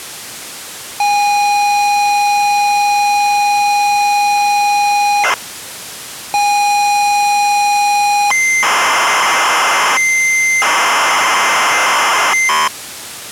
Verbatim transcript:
(no speech)